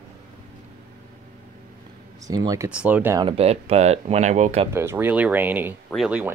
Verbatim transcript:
Seemed like it slowed down a bit, but when I woke up it was really rainy, really windy.